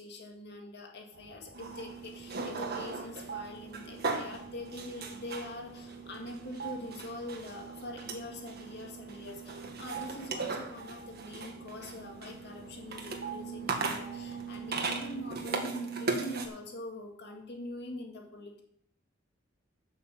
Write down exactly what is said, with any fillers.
and uh, F I Rs. If they if the case is filed in F I R, they will they are unable to resolve uh, for years and years and years. Uh, this is also one of the main cause uh, why corruption is increasing, and even normalization is also continuing in the politics.